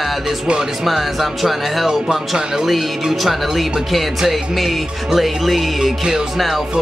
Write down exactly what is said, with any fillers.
This world is mine, I'm trying to help, I'm trying to lead. You trying to lead but can't take me. Lately it kills now for